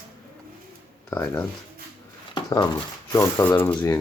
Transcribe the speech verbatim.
Tayland. Tamam mı? Contalarımızı yeni